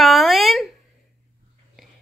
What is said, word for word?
Colin?